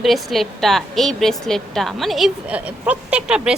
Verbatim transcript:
ব্রেসলেটটা, এই ব্রেসলেটটা, মানে এই প্রত্যেকটা ব্রেসলেট